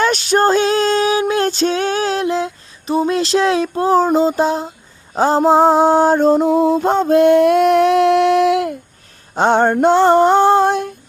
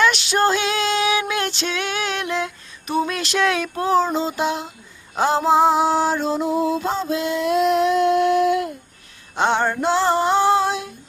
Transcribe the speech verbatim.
শহীদ মিছিলে তুমি সেই পূর্ণতা আমার অনুভবে আর নয়।